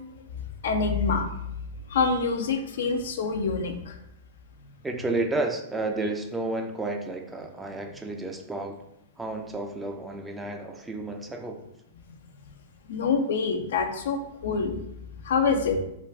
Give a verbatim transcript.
Enigma. Her music feels so unique. It really does. Uh, there is no one quite like her. I actually just bought Hounds of Love on vinyl a few months ago. No way, that's so cool. How is it?